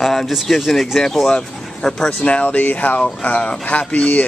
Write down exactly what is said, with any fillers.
Um, just gives you an example of her personality, how uh, happy